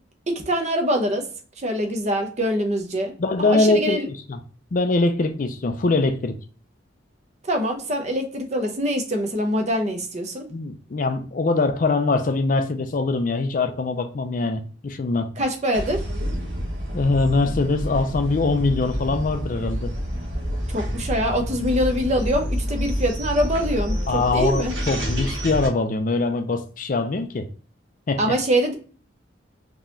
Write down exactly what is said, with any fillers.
İki tane araba alırız. Şöyle güzel, gönlümüzce. Ben, Ama ben aşırı elektrikli genel... istiyorum. Ben elektrikli istiyorum. Full elektrik. Tamam, sen elektrikli alırsın. Ne istiyorsun mesela? Model ne istiyorsun? Ya o kadar param varsa bir Mercedes alırım ya. Hiç arkama bakmam yani. Düşünmem. Kaç paradır? Ee, Mercedes alsam bir on milyonu falan vardır herhalde. Çokmuş o ya. otuz milyonu villa alıyorum. Üçte bir fiyatına araba alıyorum. Çok Aa, değil mi? o çok lüks bir araba alıyorum. Öyle ama basit bir şey almıyorum ki. Ama şeyde